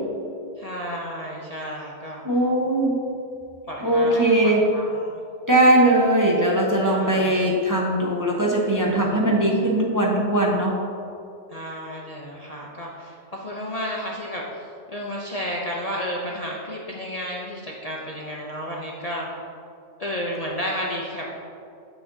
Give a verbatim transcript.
ใช่ ใช่ ก็ โอ้ ปล่อยโอเค ให้มัน ได้เลย เดี๋ยวเราจะลองไปทำดู แล้วก็จะพยายามทำให้มันดีขึ้นทุกวัน ๆ เนาะ ได้เลยนะคะ ก็ขอบคุณมาก ๆ นะคะที่แบบ เออ มาแชร์กันว่า เออ ปัญหาพี่เป็นยังไง วิธีจัดการเป็นยังไงเนาะ วันนี้ก็ เออ เหมือนได้มา recap